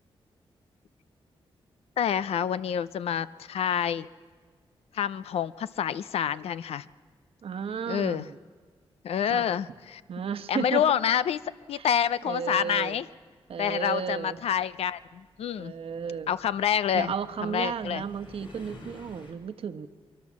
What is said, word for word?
แต่ค่ะวันนี้เราจะมาทายคำของภาษาอีสานกันค่ะอ่เออาเค่ะอออ่แอมไม่รู้หรอกา นะพี่พี่แต่เป็นเคนภาษาไหนออเแต่เราจะออมาทายกันอืมเออเอาคำแรกเลยเดี๋ยวเอาคำแรคำยากกเลยนะบางทีก็นึกไม่ออกนึกไม่ถึง